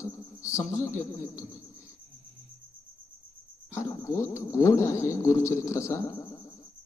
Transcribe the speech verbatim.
समजून घेत नाही तुम्ही. फार बोध गोड आहे गुरुचरित्राचा.